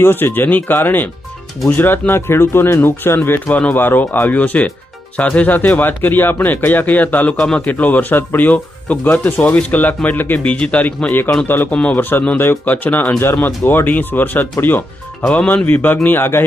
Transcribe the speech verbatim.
છે, જેની કારણે ગુજરાતના ખેડૂતોને નુકસાન વેઠવાનો વારો આવ્યો છે। સાથે સાથે વાત કરીએ આપણે કયા કયા તાલુકામાં કેટલો વરસાદ પડ્યો, તો ગત ચોવીસ કલાકમાં એટલે કે બીજી તારીખમાં એકાણું તાલુકામાં વરસાદ નોંધાયો। કચ્છના અંજારમાં દોઢ ઇંચ વરસાદ પડ્યો। હવામાન વિભાગની આગાહી